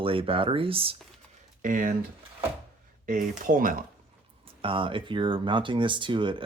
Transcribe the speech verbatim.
double A batteries, and a pole mount. Uh, if you're mounting this to